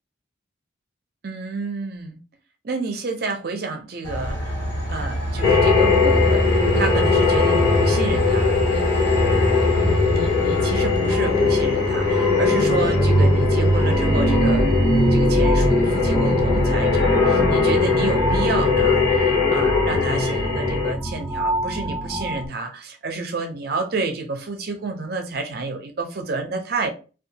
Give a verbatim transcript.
嗯，那你现在回想这个呃，就是这个顾客，他可能是觉得你不信任他，呃，你你其实不是不信任他，而是说这个你结婚了之后，这个这个钱属于夫妻共同财产，你觉得你有必要呢，呃，让他写一个这个欠条，不是你不信任他，而是说你要对这个夫妻共同的财产有一个负责任的态